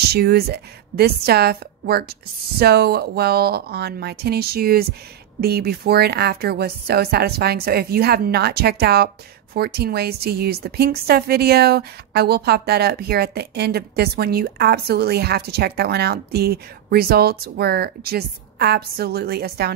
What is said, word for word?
shoes. This stuff worked so well on my tennis shoes. The before and after was so satisfying. So if you have not checked out fourteen ways to use the pink stuff video, I will pop that up here at the end of this one. You absolutely have to check that one out. The results were just absolutely astounding.